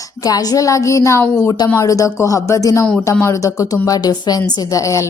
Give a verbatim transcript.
Casual ಆಗಿ ನಾವು ಊಟ ಮಾಡೋದಕ್ಕೂ ಹಬ್ಬದ ದಿನ ಊಟ ಮಾಡೋದಕ್ಕೂ ತುಂಬ ಡಿಫ್ರೆನ್ಸ್ ಇದೆ ಅಲ್ವಾ.